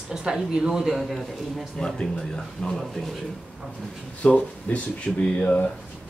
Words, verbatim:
Just slightly below the, the, the anus there. Nothing like that. No, nothing. Okay. Okay. So this should be uh,